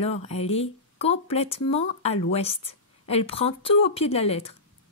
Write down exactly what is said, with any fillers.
Alors, elle est complètement à l'ouest. Elle prend tout au pied de la lettre.